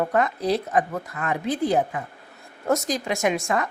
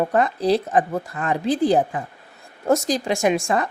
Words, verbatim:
का एक अद्भुत हार भी दिया था। उसकी प्रशंसा